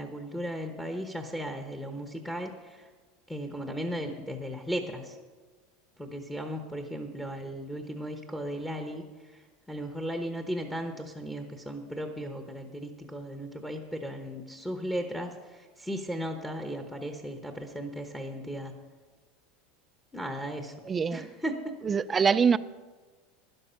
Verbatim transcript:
la cultura del país, ya sea desde lo musical, eh, como también de, desde las letras. Porque si vamos, por ejemplo, al último disco de Lali, a lo mejor Lali no tiene tantos sonidos que son propios o característicos de nuestro país, pero en sus letras sí se nota y aparece y está presente esa identidad. Nada, eso. Oye, pues a Lali no